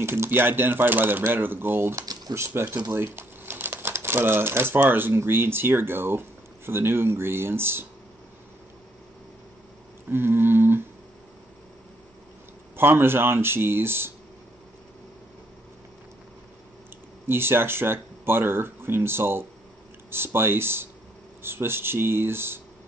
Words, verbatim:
You can be identified by the red or the gold, respectively. But uh, as far as ingredients here go, for the new ingredients, mm, Parmesan cheese, yeast extract, butter, cream, salt, spice, Swiss cheese,